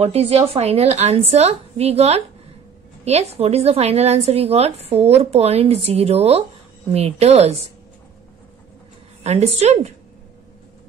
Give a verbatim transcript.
What is your final answer we got? Yes, what is the final answer we got? four point zero meters. Understood?